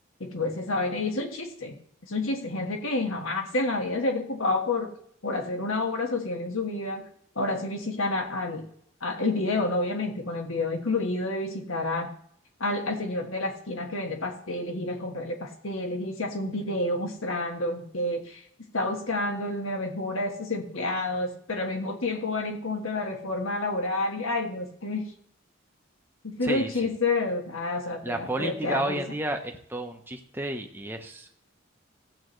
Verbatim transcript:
y tú ves esa vaina y es un chiste, es un chiste, gente que jamás en la vida se ha preocupado por, por hacer una obra social en su vida, ahora sí visitan a, a, a, el video, ¿no? Obviamente, con el video incluido de visitar a, al, al señor de la esquina que vende pasteles, ir a comprarle pasteles y se hace un video mostrando que está buscando la mejora de sus empleados, pero al mismo tiempo van en contra de la reforma laboral y, ay, no sé. Este sí, es un chiste. Sí. Ah, o sea, la política hoy en día es todo un chiste y, y es